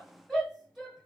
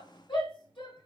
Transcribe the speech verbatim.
(no speech)